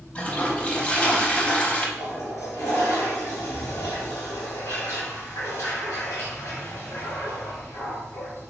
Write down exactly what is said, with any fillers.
(no speech)